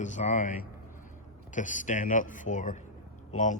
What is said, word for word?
designed to stand up for long